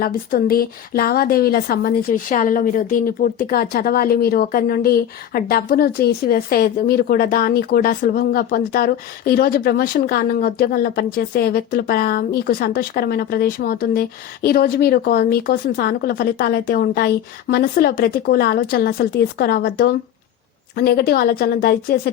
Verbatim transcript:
లభిస్తుంది. లావాదేవీలకు సంబంధించిన విషయాలలో మీరు దీన్ని పూర్తిగా చదవాలి. మీరు ఒకరి నుండి డబ్బును తీసివేస్తే మీరు కూడా దాన్ని కూడా సులభంగా పొందుతారు. ఈ రోజు ప్రమోషన్ కారణంగా ఉద్యోగంలో పనిచేసే వ్యక్తులు మీకు సంతోషకరమైన ప్రదేశం అవుతుంది. ఈ రోజు మీరు మీకోసం సానుకూల ఫలితాలు అయితే ఉంటాయి. మనసులో ప్రతికూల ఆలోచనలు అసలు తీసుకురావద్దు. నెగటివ్ ఆలోచనలు దయచేసి